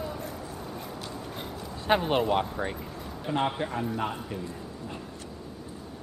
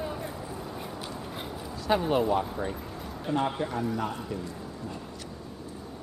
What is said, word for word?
Just have a little walk break. Binocular, I'm not doing it. No.